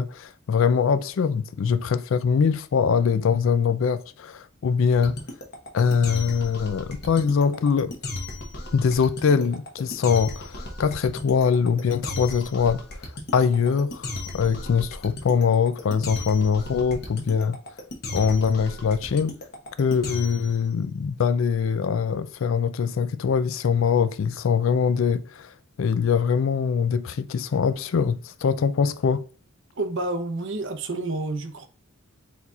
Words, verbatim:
vraiment absurde. Je préfère mille fois aller dans un auberge ou bien, euh, par exemple, des hôtels qui sont quatre étoiles ou bien trois étoiles ailleurs, euh, qui ne se trouvent pas au Maroc, par exemple en Europe ou bien en Amérique latine, que euh, d'aller euh, faire un hôtel cinq étoiles ici au Maroc. Ils sont vraiment des... Il y a vraiment des prix qui sont absurdes. Toi, t'en penses quoi? Oh, bah oui, absolument, je crois.